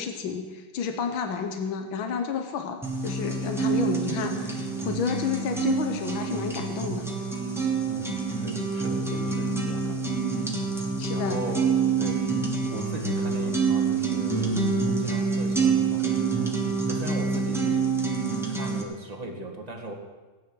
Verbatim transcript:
事情就是帮他完成了，然后让这个富豪就是让他没有遗憾。我觉得就是在最后的时候还是蛮感动的。是的。我自己看那一场是非常特殊的，虽然我自己看的时候也比较多，但是我